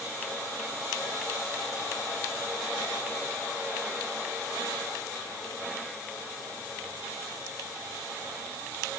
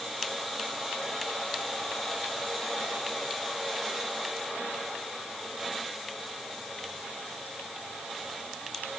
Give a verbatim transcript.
(no speech)